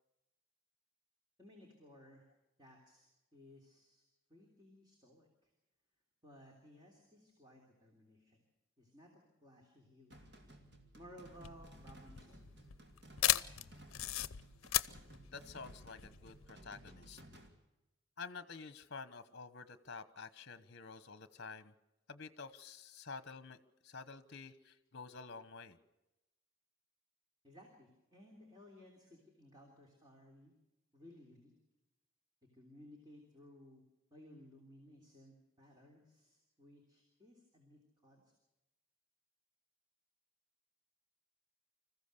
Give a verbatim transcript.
The main actor Dax is pretty stoic, but he has this quiet determination. He's not a flashy hero, more of a problem solver. That sounds like a good protagonist. I'm not a huge fan of over the top action heroes all the time. A bit of subtle, subtlety goes a long way. Exactly. And the aliens he encounters are re- really unique. They communicate through bioluminescent patterns, which is a neat concept.